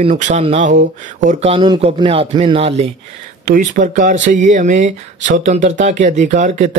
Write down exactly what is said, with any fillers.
नुकसान ना हो और कानून को अपने हाथ में ना लें। तो इस प्रकार से ये हमें स्वतंत्रता के अधिकार के